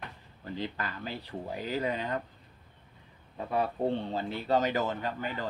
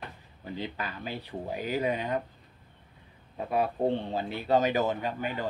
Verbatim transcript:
วันนี้ปลาไม่ฉวยเลยนะครับแล้วก็กุ้งวันนี้ก็ไม่โดนครับไม่โดน